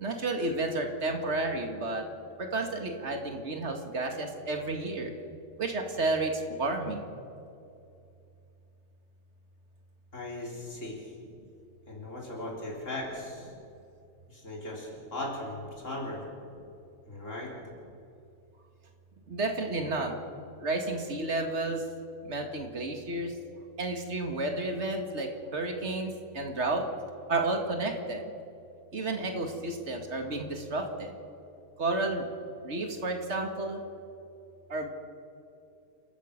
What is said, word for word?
Natural events are temporary, but we're constantly adding greenhouse gases every year, which accelerates warming. I see. And what about the effects? It's not just autumn, summer, am I right? Definitely not. Rising sea levels, melting glaciers, and extreme weather events like hurricanes and droughts are all connected. Even ecosystems are being disrupted. Coral reefs, for example, are